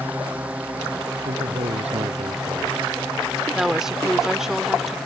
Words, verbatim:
That was a proven short actor.